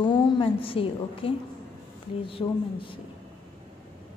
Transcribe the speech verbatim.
Zoom and see, okay? Please zoom and see.